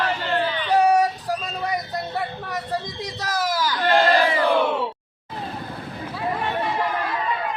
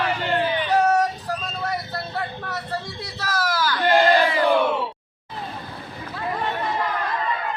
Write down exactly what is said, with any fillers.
समन्वय संघटना समितीचा